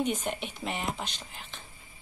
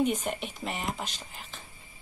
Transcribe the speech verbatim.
İndi isə etməyə başlayaq.